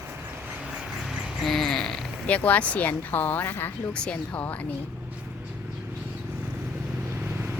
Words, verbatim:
อ่าเรียกว่าเสียนท้อนะคะลูกเสียนท้ออันนี้